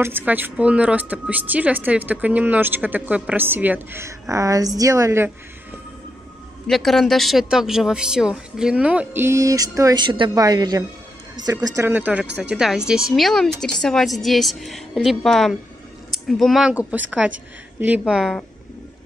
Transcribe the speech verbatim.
можно сказать, в полный рост опустили, оставив только немножечко такой просвет. Сделали для карандашей также во всю длину. И что еще добавили? С другой стороны тоже, кстати, да, здесь мелом рисовать, здесь либо бумагу пускать, либо